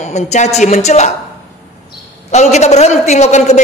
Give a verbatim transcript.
mencaci, mencela. Lalu kita berhenti melakukan kebaikan.